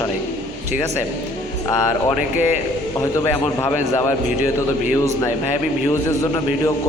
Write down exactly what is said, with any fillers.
নেই, ঠিক আছে। আর অনেকে হয়তো বা এমন ভাবেন যে আমার ভিডিওতে তো ভিউজ নাই। ভাই আমি ভিউজের জন্য ভিডিও